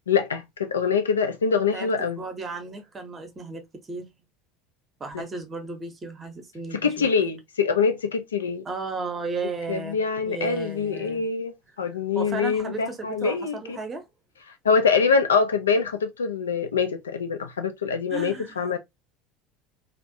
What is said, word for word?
لأ، كانت أغنية كده السنين دي أغنية حلوة تعبت في أوي. بُعدي عنِّك كان ناقصني حاجات كتير، فحاسس برضه بيكِ وحاسس إني سكتّي باشوفِك. ليه، س أغنية سكتّي ليه، آه، وكتب لي ياه! عن قلبي ياه! إيه، هو حُضني فعلًا حبيبته بينده سابته أو حصل له عليكِ. حاجة؟ هو تقريبًا آه، كانت باين خطيبته اللي ماتت تقريبًا أو حبيبته القديمة ماتت فعمل